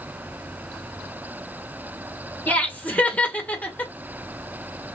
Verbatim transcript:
Yes!